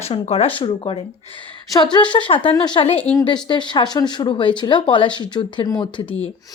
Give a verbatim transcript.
শাসন করা শুরু করেন। সতেরোশো সাতান্ন সালে ইংরেজদের শাসন শুরু হয়েছিল পলাশী যুদ্ধের মধ্যে দিয়ে।